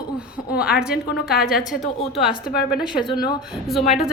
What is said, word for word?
urgent কোনো কাজ আছে, তো ও তো আসতে পারবে না, সেজন্য জোম্যাটো